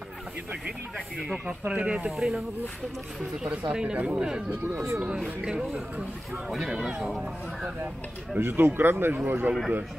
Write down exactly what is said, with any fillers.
Tedy je to prý na hovnost tohle? Prý nebude. Oni nevlezou. Takže to ukradneš, vole, žaludeš.